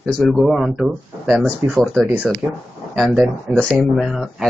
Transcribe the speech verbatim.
This will go on to the M S P four thirty circuit, and then in the same manner